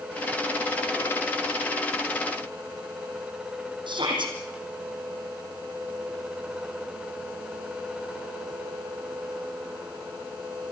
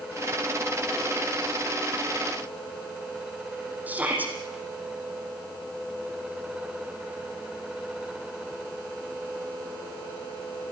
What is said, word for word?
(no speech)